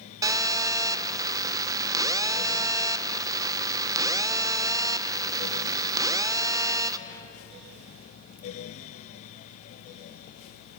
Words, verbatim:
(no speech)